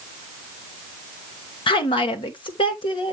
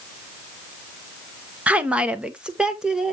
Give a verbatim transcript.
I might have expected it.